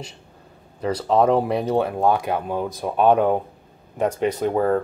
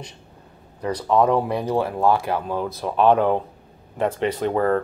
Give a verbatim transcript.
There's auto, manual, and lockout mode. So auto, that's basically where